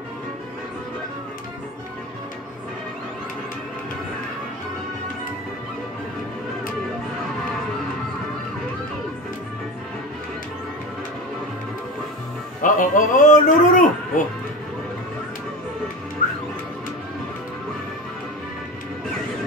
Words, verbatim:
Uh oh, oh, oh, no, no, no! Oh.